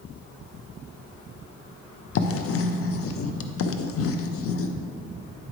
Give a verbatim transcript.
(no speech)